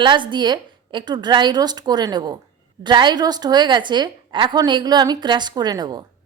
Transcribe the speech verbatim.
এলাচ দিয়ে একটু ড্রাই রোস্ট করে নেব। ড্রাই রোস্ট হয়ে গেছে, এখন এগুলো আমি ক্র্যাশ করে নেব।